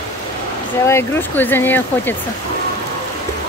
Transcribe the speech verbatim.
Взяла игрушку и за ней охотится.